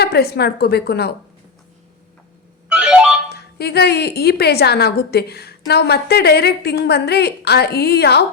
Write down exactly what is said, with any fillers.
Press ಮಾಡ್ಕೋಬೇಕು ನಾವು. ಈಗ ಈ ಈ ಪೇಜ್ ಆನ್ ಆಗುತ್ತೆ. ನಾವು ಮತ್ತೆ ಡೈರೆಕ್ಟ್ ಹಿಂಗೆ ಬಂದರೆ ಈ ಯಾವ